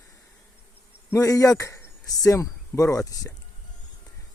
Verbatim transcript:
Ну і як з цим боротися?